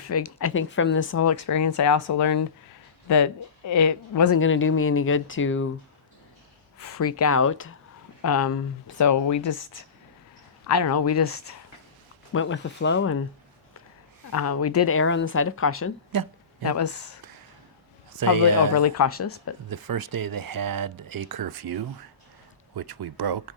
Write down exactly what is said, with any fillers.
I think from this whole experience, I also learned that it wasn't going to do me any good to freak out. Um, so we just, I don't know, we just went with the flow, and uh, we did err on the side of caution. Yeah. yeah. That was so, probably uh, overly cautious. But the first day they had a curfew, which we broke